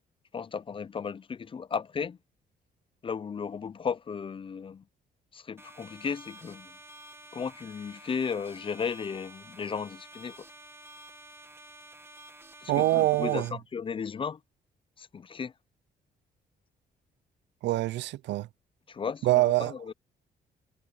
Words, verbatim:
Je pense que tu apprendrais pas mal de trucs et tout. Après, là où le robot prof euh, serait plus compliqué, c'est que comment tu fais euh, gérer les, les gens indisciplinés, quoi. Est-ce que tu peux Oh, sanctionner les humains? C'est compliqué, ouais, je sais pas. tu vois, c'est genre ça. Bah, euh,